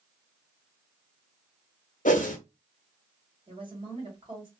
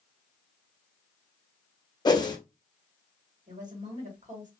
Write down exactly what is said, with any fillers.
There was a moment of cold